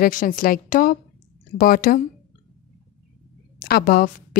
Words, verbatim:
directions like top, bottom, above,